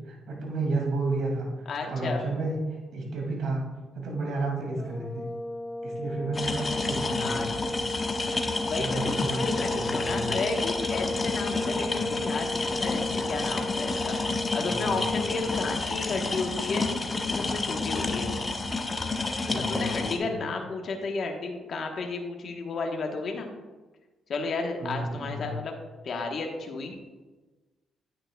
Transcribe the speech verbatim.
But तुमने yes बोल दिया था और अच्छा। ऑप्शन में स्टेप ही था, मैं तो बड़े आराम से गेस कर लेते, इसलिए फिर मैंने बोला स्टेप। हाँ, वही तो तुमको मैंने पहले सुना तो है कि एस से नाम होता है, लेकिन मुझे याद नहीं आता है कि क्या नाम होता है इसका। और तुमने ऑप्शन दिए तो सांस की हड्डी होती है, उसमें छोटी होती है। अब तुमने हड्डी का नाम पूछा था, ये हड्डी कहाँ पे ये पूछी थी, वो वाली बात हो गई ना। चलो यार, आज तुम्हारे साथ मतलब प्यारी अच्छी हुई।